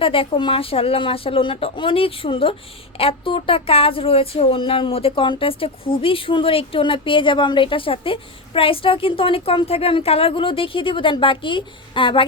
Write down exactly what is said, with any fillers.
ওড়নাটা দেখো মাশাআল্লাহ মাশাআল্লাহ, ওড়নাটা অনেক সুন্দর, এতটা কাজ রয়েছে ওড়নার মধ্যে, কন্ট্রাস্টে খুবই সুন্দর একটি ওড়না পেয়ে যাবো আমরা এটার সাথে। প্রাইসটাও কিন্তু অনেক কম থাকবে, আমি কালারগুলো দেখিয়ে দিব, দেন বাকি